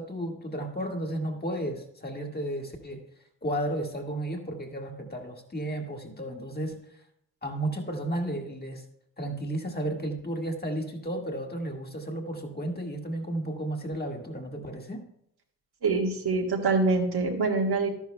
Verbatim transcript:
tu, tu transporte, entonces no puedes salirte de ese cuadro de estar con ellos porque hay que respetar los tiempos y todo. Entonces, a muchas personas le- les tranquiliza saber que el tour ya está listo y todo, pero a otros les gusta hacerlo por su cuenta y es también como un poco más ir a la aventura, ¿no te parece? Sí, sí, totalmente. Bueno, en realidad